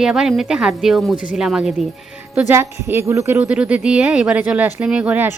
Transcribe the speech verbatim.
আবার এমনিতে হাত দিয়েও মুছেছিলাম আগে দিয়ে। তো যাক, এগুলোকে রোদে রোদে দিয়ে এবারে চলে আসলাম এই ঘরে। আর